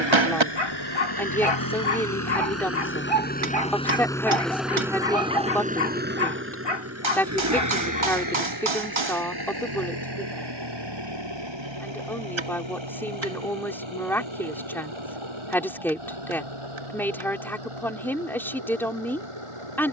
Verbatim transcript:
of life, and yet so nearly had he done so. Of set purpose he had been abundantly proved, that with victory would carry the disfiguring scar of the bullet to the head. And only by what seemed an almost miraculous chance had escaped death. Made her attack upon him as she did on me? An